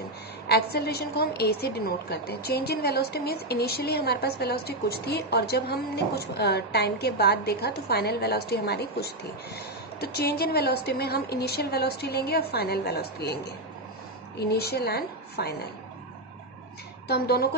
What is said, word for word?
Acceleration को हम ए से डिनोट करते हैं। Change in velocity means initially हमारे पास वेलोसिटी कुछ थी और जब हमने कुछ टाइम के बाद देखा तो फाइनल वेलोसिटी हमारी कुछ थी। तो चेंज इन वेलोसिटी में हम इनिशियल वेलोसिटी लेंगे और फाइनल वेलोसिटी लेंगे, इनिशियल एंड फाइनल। तो हम दोनों को